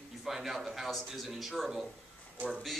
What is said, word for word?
you find out the house isn't insurable, or B,